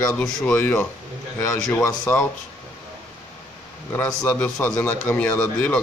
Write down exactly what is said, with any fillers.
Do show aí, ó, reagiu ao assalto. Graças a Deus fazendo a caminhada dele, ó.